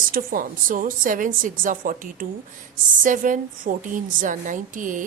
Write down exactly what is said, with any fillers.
to form. So seven six are forty-two, seven fourteens are ninety-eight.